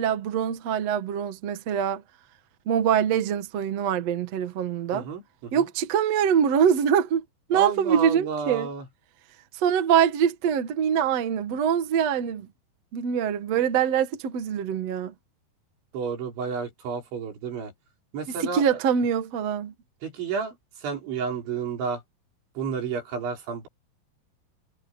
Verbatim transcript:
hala bronz hala bronz. Mesela Mobile Legends oyunu var benim Hı telefonumda. hı. Hı hı. Yok çıkamıyorum bronzdan. Ne Allah yapabilirim ki? Allah. Sonra Wild Rift denedim yine aynı. Bronz yani. Bilmiyorum. Böyle derlerse çok üzülürüm ya. Doğru, bayağı tuhaf olur değil mi? Bir skill Mesela atamıyor falan. peki ya sen uyandığında bunları yakalarsan